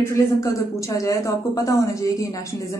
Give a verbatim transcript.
naturalism का अगर पूछा जाए तो आपको पता होना चाहिए कि नेशनलिज्म